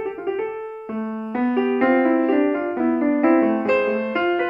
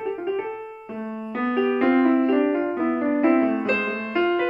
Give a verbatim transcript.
(no speech)